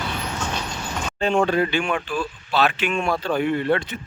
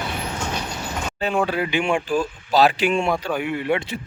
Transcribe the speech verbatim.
ನೋಡ್ರಿ ಡಿಮಾರ್ಟು ಪಾರ್ಕಿಂಗ್ ಮಾತ್ರ ಅಯ್ಯೋ ಇಲ್ಲಡ್ ಚಿತ್